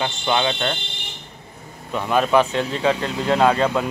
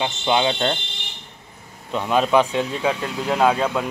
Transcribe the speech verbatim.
का स्वागत है। तो हमारे पास एल जी का टेलीविज़न आ गया बनने